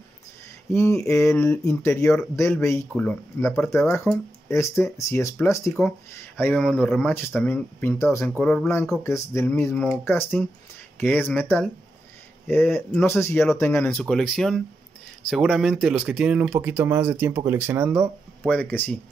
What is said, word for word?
Y el interior del vehículo, la parte de abajo, este sí es plástico. Ahí vemos los remaches también pintados en color blanco, que es del mismo casting, que es metal. Eh, no sé si ya lo tengan en su colección. Seguramente los que tienen un poquito más de tiempo coleccionando, puede que sí.